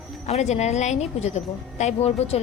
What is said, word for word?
আমরা জেনারেল লাইনেই পুজো দেবো, তাই ভোর ভোর চলে